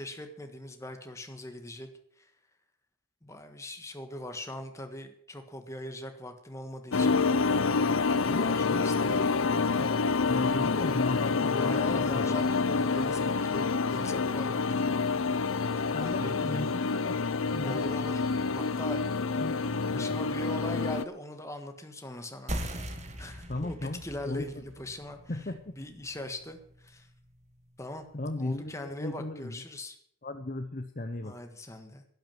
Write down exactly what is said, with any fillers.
keşfetmediğimiz, belki hoşumuza gidecek bayağı bir şey, hobi var. Şu an tabii çok hobi ayıracak vaktim olmadığı için çok istedim. Hatta başıma bir olay geldi, onu da anlatayım sonra sana. Tamam, o bitkilerle ilgili başıma bir iş açtı. Tamam. Tamam, Oldu, kendine iyi bak, görüşürüz. Hadi görüşürüz, kendine iyi bak. Haydi sen de.